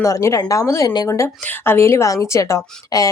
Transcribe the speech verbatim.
എന്ന് പറഞ്ഞു. രണ്ടാമതും എന്നെ കൊണ്ട് അവിയൽ വാങ്ങിച്ചു കേട്ടോ.